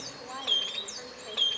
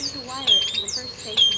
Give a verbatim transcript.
the wire to the first station.